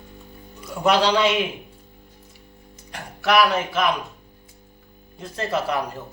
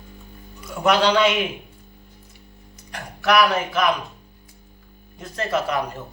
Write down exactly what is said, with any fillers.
माझा नाही कान आहे कान दिसतंय का कान ठेव